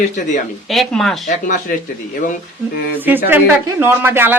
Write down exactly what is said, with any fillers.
রেস্টে দিই আমি এক মাস এক মাস রেস্টে দিই এবং সিস্টেমটা কি নরমালি